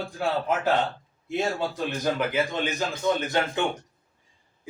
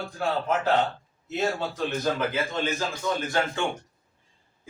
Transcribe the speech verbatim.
ಪಾಠ ಇಯರ್ ಮತ್ತು ಲಿಸನ್ ಬಗ್ಗೆ ಅಥವಾ ಲಿಸನ್ ಅಥವಾ ಲಿಸನ್ ಟು